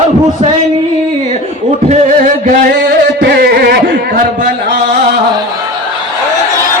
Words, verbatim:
हुसैनी उठ गए थे करबला